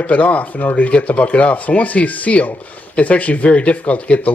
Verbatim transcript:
it off in order to get the bucket off. So once he's sealed, it's actually very difficult to get the